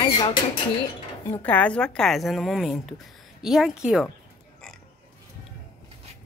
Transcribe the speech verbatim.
mais alto aqui, no caso, a casa, no momento. E aqui, ó,